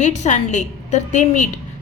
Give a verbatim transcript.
मीठ सांडले तर ते मीठ